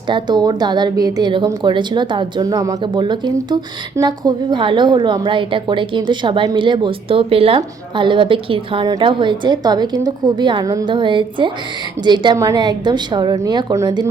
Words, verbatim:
তা তো ওর দাদার বিয়েতে এরকম করেছিল, তার জন্য আমাকে বললো। কিন্তু না, খুবই ভালো হলো, আমরা এটা করে কিন্তু সবাই মিলে বসতেও পেলাম, ভালোভাবে ক্ষীর খাওয়ানোটাও হয়েছে। তবে কিন্তু খুবই আনন্দ হয়েছে, যেটা মানে একদম স্মরণীয়, কোনো দিন